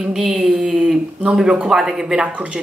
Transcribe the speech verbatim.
quindi non vi preoccupate che ve ne accorgete